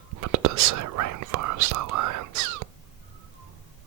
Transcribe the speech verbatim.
but it does say Rainforest Alliance.